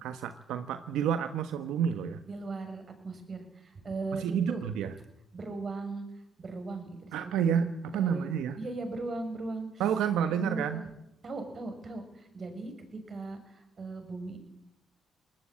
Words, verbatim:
kasak tanpa di luar atmosfer bumi loh ya. Di luar atmosfer. Uh, Masih hidup loh dia. Beruang, beruang gitu. Apa ya? Apa uh, namanya ya? Iya ya beruang, beruang. Tahu kan, pernah dengar kan? Tahu, tahu, tahu. Jadi ketika uh, bumi